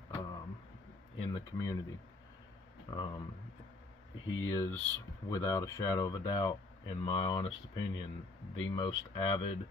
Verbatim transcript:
um, in the community. Um, he is, without a shadow of a doubt, in my honest opinion, the most avid